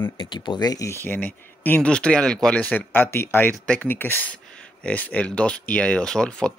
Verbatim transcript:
un equipo de higiene industrial, el cual es el A T I Air Techniques, es el dos I aerosol foto